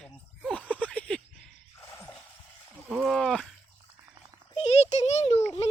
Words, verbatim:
ผมโอ้ยตัวนี้ดูมัน